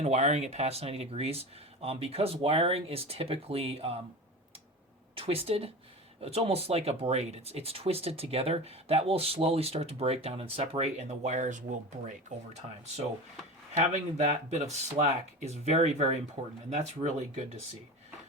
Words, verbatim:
wiring it past ninety degrees. Um, because wiring is typically um, twisted, it's almost like a braid. It's it's twisted together. That will slowly start to break down and separate, and the wires will break over time. So having that bit of slack is very, very important, and that's really good to see.